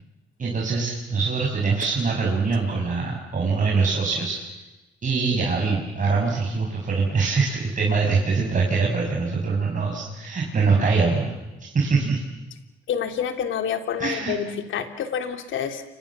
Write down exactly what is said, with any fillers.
Y entonces nosotros tenemos una reunión con, la, con uno de los socios y ya y agarramos y dijimos que fue el, el tema de la especie extranjera para que a nosotros no nos, no nos caigan. Imagina que no había forma de verificar que fueran ustedes.